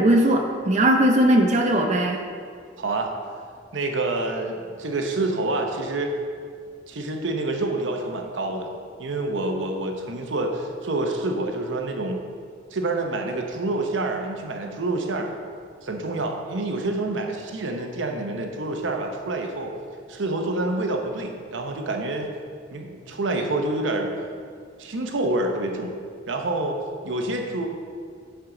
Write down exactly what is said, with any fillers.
不会做，你要是会做，那你教教我呗。好啊，那个这个狮子头啊，其实其实对那个肉的要求蛮高的，因为我我我曾经做做过试过，就是说那种这边儿呢买那个猪肉馅儿，你去买那猪肉馅儿很重要，因为有些时候你买个西人的店里面的猪肉馅儿吧，出来以后狮子头做出来的味道不对，然后就感觉你出来以后就有点儿腥臭味儿特别重，然后有些猪